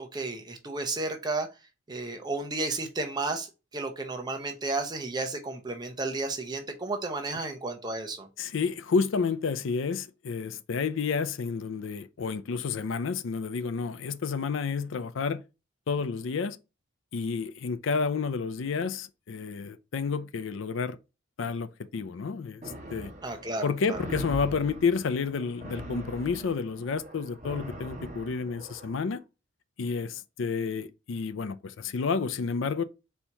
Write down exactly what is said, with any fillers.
okey, estuve cerca, eh, o un día hiciste más que lo que normalmente haces y ya se complementa al día siguiente, ¿cómo te manejas en cuanto a eso? Sí, justamente así es. Este, hay días en donde, o incluso semanas, en donde digo: "No, esta semana es trabajar todos los días, y en cada uno de los días, eh, tengo que lograr tal objetivo", ¿no? Este, Ah, ¿por claro, qué? claro. Porque eso me va a permitir salir del del compromiso, de los gastos, de todo lo que tengo que cubrir en esa semana, y, este, y bueno, pues así lo hago. Sin embargo,